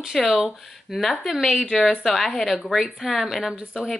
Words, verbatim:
chill, nothing major. So I had a great time and I'm just so happy